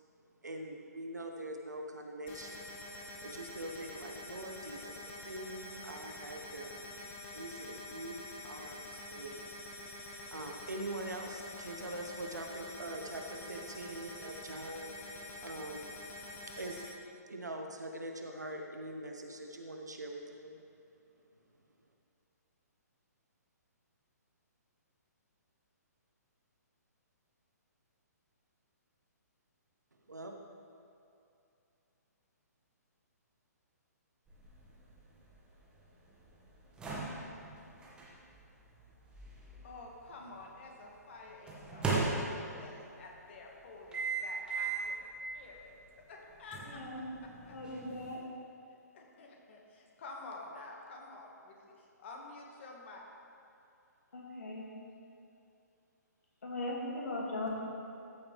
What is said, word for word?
and we know there's no condemnation, but you still think like, Lord Jesus, the things I have done, you said you are clean. Um, anyone else can tell us what chapter, uh, chapter fifteen of John um, is, you know, tugging at your heart, any message that you want to share with them? Well, oh, come on, there's a fire out there holding me back. I can feel it. Come on now, come on. Unmute your mic. Okay. I'm going to think about John